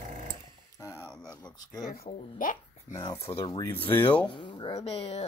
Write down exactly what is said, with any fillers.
Now that looks good. Now for the reveal. Reveal.